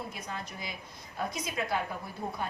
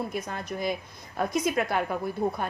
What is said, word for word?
उनके साथ जो है किसी प्रकार का कोई धोखा